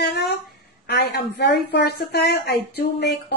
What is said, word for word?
channel. I am very versatile. I do make